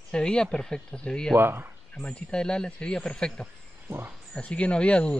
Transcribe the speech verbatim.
Se veía perfecto, se veía. Wow. La manchita del ala se veía perfecto. Wow. Así que no había duda.